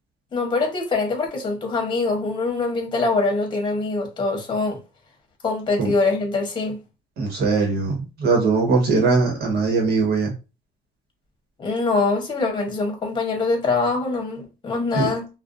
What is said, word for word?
No, pero es diferente porque son tus amigos. Uno en un ambiente laboral no tiene amigos, todos son No, competidores entre sí. en serio. O sea, tú no consideras a nadie amigo ya. No, simplemente somos compañeros de trabajo, no más Y, nada.